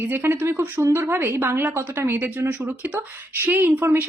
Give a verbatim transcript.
যেখানে তুমি খুব সুন্দরভাবে এই বাংলা কতটা মেয়েদের জন্য সুরক্ষিত সেই ইনফরমেশন